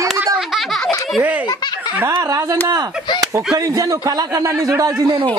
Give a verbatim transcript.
నా రాజన్న ఒక్క నిమిషం నువ్వు కళాఖండాన్ని చూడాల్సిందే నువ్వు.